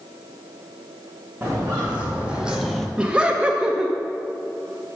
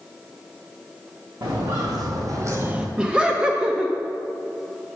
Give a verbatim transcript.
(no speech)